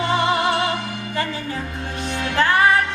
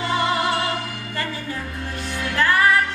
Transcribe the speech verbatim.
Then the necklace, the bag,